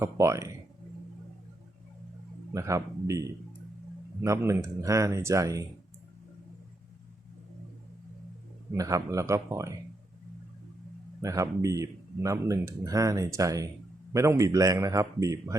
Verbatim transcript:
ก็ปล่อยนะครับบีบนับหนึ่งถึงห้าในใจนะครับแล้วก็ปล่อยนะครับบีบนับหนึ่งถึงห้าในใจไม่ต้องบีบแรงนะครับบีบให้